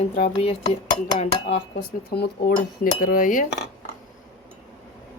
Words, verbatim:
त्रा बह ये गंड अख ओस मे थोमुत ओड़ निकरायित